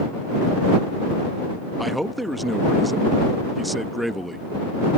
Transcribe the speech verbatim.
"I hope there is no reason," he said gravely.